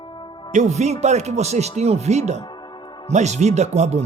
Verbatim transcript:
Eu vim para que vocês tenham vida, mas vida com abundância.